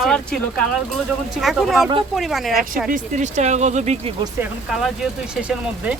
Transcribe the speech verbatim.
Colour ছিল, colour গুলো যখন ছিল তখন আমরা পরিমাণে একশো বিশ ত্রিশ টাকা গজ বিক্রি করছি। এখন কালার যেহেতু শেষের মধ্যে